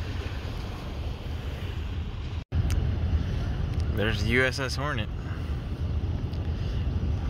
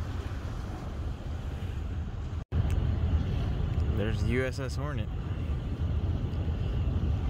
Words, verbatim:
There's the U S S Hornet.